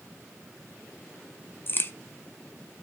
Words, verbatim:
(no speech)